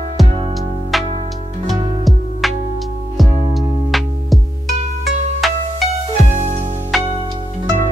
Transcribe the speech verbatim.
(no speech)